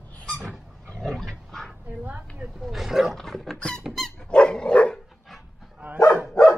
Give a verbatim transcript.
They love your toys.